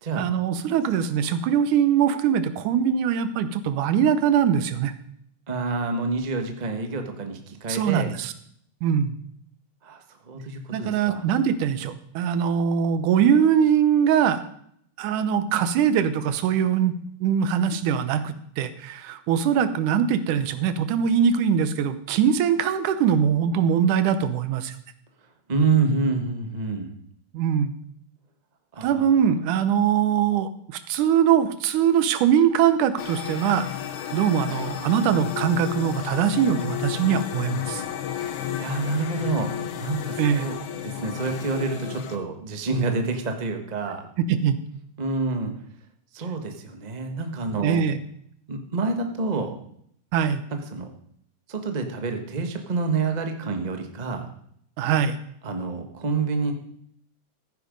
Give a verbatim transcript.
じゃあの、おそらくですね、食料品も含めてコンビニはやっぱりちょっと割高なんですよね。ああ、もうにじゅうよじかん営業とかに引き換えそうなんでて。す。うん。あ、そういうことだから、ですか。なんて言ったらいいんでしょう。あの、ご友人が、あの、稼いでるとかそういう、うん、話ではなくって、おそらくなんて言ったらいいんでしょうね、とても言いにくいんですけど、金銭感覚のもうほんと問題だと思いますよね。うん、ふんふんふん。うん。多ああ。分、あの、普通の普通の庶民感覚としては、どうもあの、あなたの感覚の方が正しいように私には思えます。いや、なるほど。なんかええ。そうですね、そうやって言われるとちょっと自信が出てきたというか、うん、そうですよね。なんかあえの、え、ん、前だと、はい、なんかその、外で食べる定食の値上がり感よりか、はい。あの、コンビニ